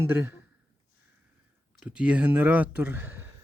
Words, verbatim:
Тут є генератор.